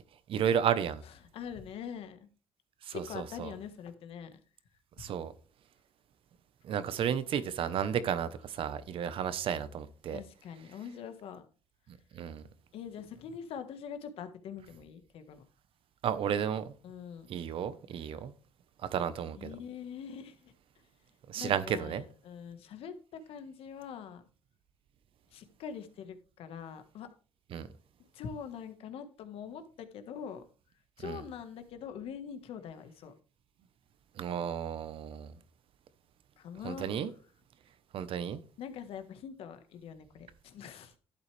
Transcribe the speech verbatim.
いろいろあるやん。あるね。そうそうそう。結構当たるよねそれってね。そうなんかそれについてさ、なんでかなとかさ、いろいろ話したいなと思って。確かに面白そう。うん。えじゃあ先にさ、私がちょっと当ててみてもいい？敬語の。あ、俺でも、うん、いいよいいよ。当たらんと思うけど、えー、知らんけどね。うん、喋った感じはしっかりしてるからわ、うん、長男かなとも思ったけど、長男だけど上に兄弟はいそう。おー、本当に本当になんかさ、やっぱヒントいるよねこれ